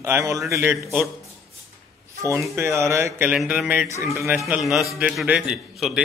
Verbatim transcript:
I am already late और phone पे आ रहा है calendar mats international nurse day today, सो दे